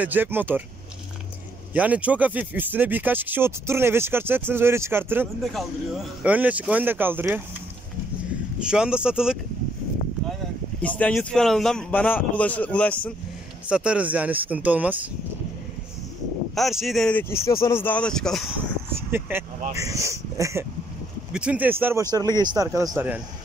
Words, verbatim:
Cep motor. Yani çok hafif, üstüne birkaç kişi oturtturun, eve çıkartacaksınız öyle çıkartırın. Önde kaldırıyor. Önle çık, önde kaldırıyor. Şu anda satılık. Aynen. İsteyen YouTube kanalından bana ulaş, ulaşsın. Satarız yani, sıkıntı olmaz. Her şeyi denedik. İstiyorsanız daha da çıkalım. Bütün testler başarılı geçti arkadaşlar yani.